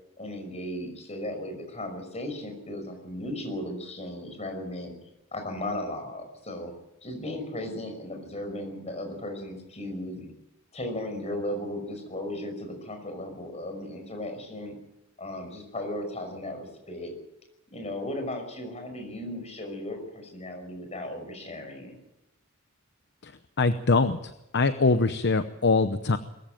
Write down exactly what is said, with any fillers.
and engage so that way the conversation feels like a mutual exchange rather than like a monologue. So just being present and observing the other person's cues and tailoring your level of disclosure to the comfort level of the interaction, um, just prioritizing that respect. You know, what about you? How do you show your personality without oversharing? I don't. I overshare all the time.